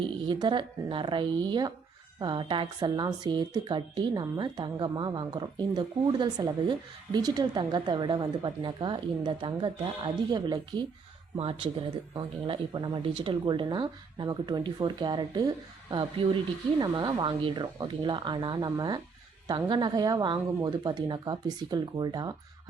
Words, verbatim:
இதர நிறைய டேக்ஸ் எல்லாம் சேர்த்து கட்டி நம்ம தங்கமாக வாங்குகிறோம். இந்த கூடுதல் செலவு டிஜிட்டல் தங்கத்தை விட வந்து பார்த்திங்கனாக்கா இந்த தங்கத்தை அதிக விலைக்கு மாற்றுகிறது. ஓகேங்களா. இப்போ நம்ம டிஜிட்டல் கோல்டுனா நமக்கு டுவெண்ட்டி ஃபோர் கேரட்டு பியூரிட்டிக்கு நம்ம வாங்கிடுறோம். ஓகேங்களா. ஆனால் நம்ம தங்க நகையாக வாங்கும்போது பார்த்திங்கனாக்கா ஃபிசிக்கல் கோல்டாக